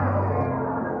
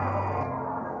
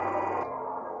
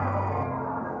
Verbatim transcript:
(no speech)